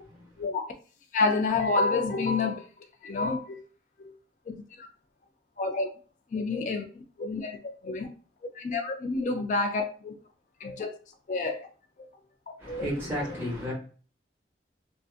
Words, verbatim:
I can imagine I have always been a bit, you know, digital or saving every real-life document. But I never really look back at it. It's just there. Exactly.